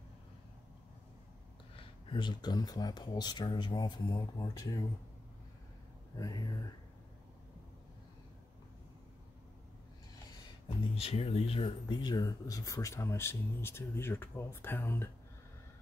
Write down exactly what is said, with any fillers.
Here's a gun flap holster as well from World War Two. Right here. And these here, these are, these are, this is the first time I've seen these too. These are twelve pound